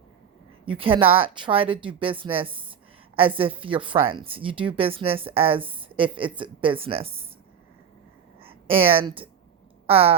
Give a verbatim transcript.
You cannot try to do business as if you're friends. You do business as if it's business. And uh,